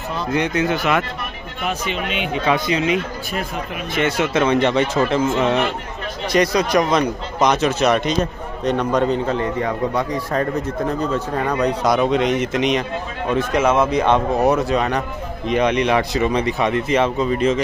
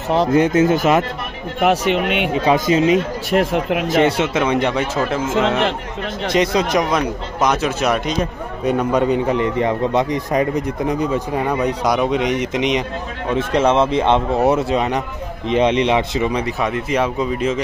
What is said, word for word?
ये तीन सौ सात इक्यासी उन्नीस इक्यासी उन्नीस छः सौ तिरवंजा छः सौ तिरवंजा भाई छोटे छः सौ चौवन पाँच और चार। ठीक है, तो ये नंबर भी इनका ले दिया आपको। बाकी इस साइड पे जितने भी बछड़े हैं ना भाई सारों की रेंज इतनी है। और इसके अलावा भी आपको और जो है ना ये वाली लाट शुरू में दिखा दी थी आपको वीडियो के